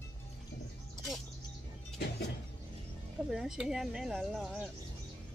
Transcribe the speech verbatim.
这边新鲜没了了。